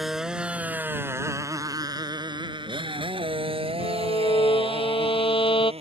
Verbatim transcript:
(no speech)